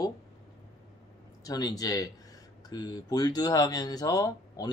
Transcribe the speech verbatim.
저는 이제 그 볼드하면서 어느